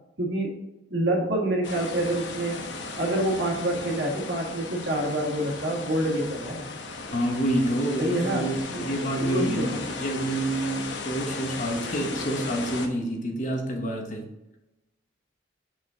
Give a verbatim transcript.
क्योंकि लगभग मेरे ख्याल से अगर उसने अगर वो पाँच बार खेला है तो पाँच में से चार बार वो लड़का गोल्ड ले सकता है। हाँ वही तो सही है ना, ये बात वही है। ये तो सौ साल से सौ साल से नहीं जीती थी आज तक भारत से।